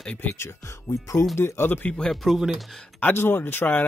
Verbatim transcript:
a picture. We proved it. Other people have proven it. I just wanted to try it out.